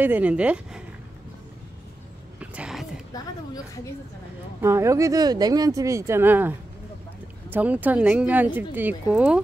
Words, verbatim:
해야 되는데. 자, 나가다 보면 여기 가게 있었잖아요. 어, 여기도 냉면집이 있잖아. 정천 냉면집도 있고.